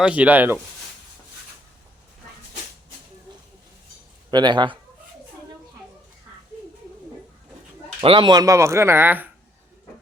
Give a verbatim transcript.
ก็ขี่ได้ลูกไปไหนคะวันละมวนบ่มาขึ้นนะฮะ